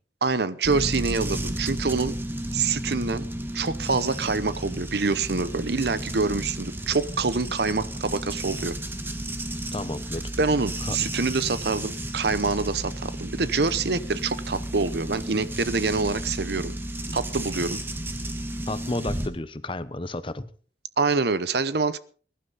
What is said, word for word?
Aynen, jersey ineği alırdım. Çünkü onun sütünden çok fazla kaymak oluyor, biliyorsundur böyle. İlla ki görmüşsündür. Çok kalın kaymak tabakası oluyor. Tamam. Ben onun Ka- sütünü de satardım, kaymağını da satardım. Bir de jersey inekleri çok tatlı oluyor. Ben inekleri de genel olarak seviyorum. Tatlı buluyorum. Tatma odaklı diyorsun. Kaymağını satarım. Aynen öyle. Sence de mantıklı